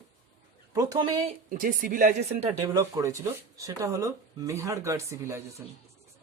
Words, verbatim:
প্রথমে যে সিভিলাইজেশনটা ডেভেলপ করেছিল সেটা হলো মেহেরগড় সিভিলাইজেশন।